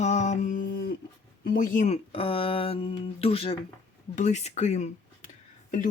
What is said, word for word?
моїм дуже близьким